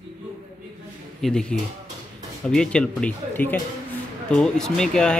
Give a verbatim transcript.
ये देखिए अब ये चल पड़ी। ठीक है, तो इसमें क्या है